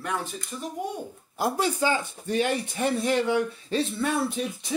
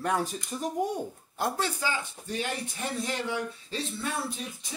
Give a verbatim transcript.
mount it to the wall. And with that, the A ten Hero is mounted to